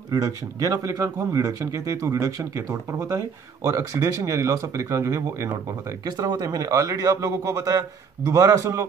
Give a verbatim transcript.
Reduction. Gain of electron को हम reduction कहते हैं, तो रिडक्शन कैथोड पर होता है और ऑक्सीडेशन यानी लॉस ऑफ इलेक्ट्रॉन जो है वो एनोड पर होता है। किस तरह होता है मैंने ऑलरेडी आप लोगों को बताया, दोबारा सुन लो।